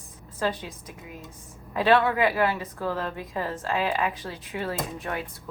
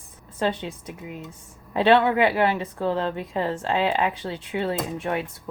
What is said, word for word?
associate's degrees. I don't regret going to school, though, because I actually truly enjoyed school.